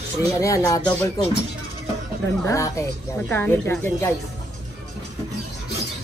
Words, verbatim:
Si ano yan, na double coat. Ganda. Malaki. Magkano dyan? Yan guys.